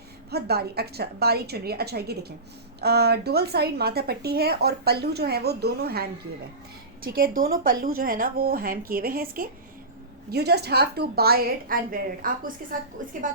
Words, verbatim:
बहुत बारीक, अच्छा बारीक चुनरी। अच्छा ये देखें, डुअल साइड माथा पट्टी है और पल्लू जो है वो दोनों हैम किए हुए हैं, ठीक है, दोनों पल्लू जो है ना वो हैम किए हुए हैं इसके। You just have to bye it and where it. आपको इसके साथ इसके बाद